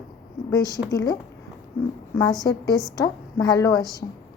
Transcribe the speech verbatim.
বেশি দিলে মাছের টেস্টটা ভালো আসে।